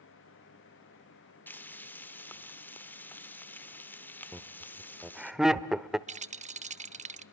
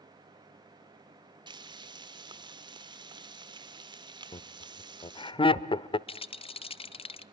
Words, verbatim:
(no speech)